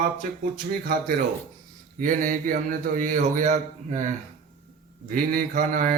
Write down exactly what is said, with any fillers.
आपसे कुछ भी खाते रहो, ये नहीं कि हमने तो ये हो गया घी नहीं खाना है,